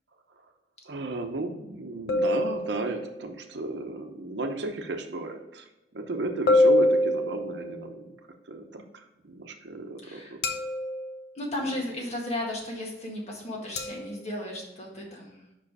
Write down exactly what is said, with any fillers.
А, ну да, да, это потому что, но не всякий, конечно, бывает. Это это веселые такие, забавные, они нам как-то так немножко, э, Ну, там же из из разряда, что если ты не посмотришься и не сделаешь, то ты там